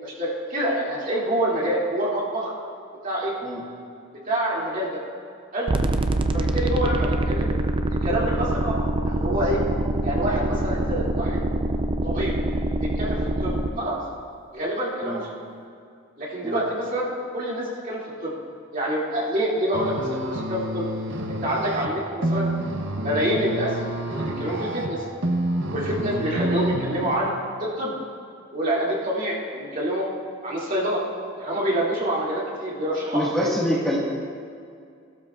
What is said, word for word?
مش كده يعني هتلاقيه جوه المجال، جوه المطبخ بتاع ايه؟ مم. بتاع المجال ده. حلو؟ فبالتالي هو لما بيتكلم الكلام بالفلسفه يعني هو ايه؟ يعني واحد مثلا انت واحد طبيب بيتكلم في الطب خلاص غالبا كلامه صح. لكن دلوقتي مثلا كل الناس بتتكلم في الطب، يعني ليه ليه بقول لك مثلا الناس بتتكلم في الطب؟ انت عندك عمليه مثلا ملايين الناس اللي بيتكلموا في الفتنس، والفتنس بيخليهم يتكلموا عن الطب والعلاج الطبيعي، بيتكلموا عن الصيدله، يعني هم بيلبسوا مع مجالات كتير بيرشحوا. مش بس بيتكلموا